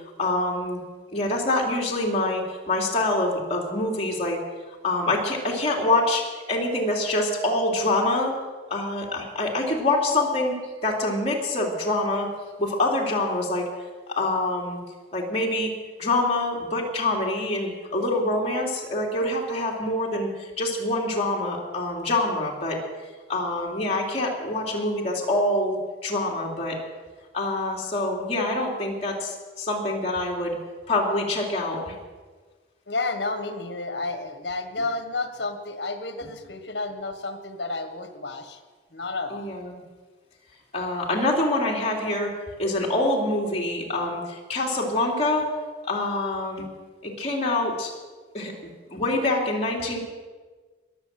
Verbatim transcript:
Um, yeah, that's not usually my my style of, of movies. Like, um, I can't I can't watch anything that's just all drama. Uh, I, I could watch something that's a mix of drama with other genres, like um, like maybe drama but comedy and a little romance. Like, it would have to have more than just one drama um, genre. But um, yeah, I can't watch a movie that's all drama. But uh, so yeah, I don't think that's something that I would probably check out. Yeah, no, me neither. I that no, it's not something. I read the description and not something that I would watch. Not at all. Yeah. Uh, another one I have here is an old movie, um, Casablanca. Um, it came out way back in nineteen